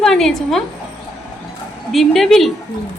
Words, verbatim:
বানিয়েছো মা ডিম টেবিল?